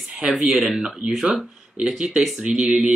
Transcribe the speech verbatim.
heavier than usual. It actually tastes really really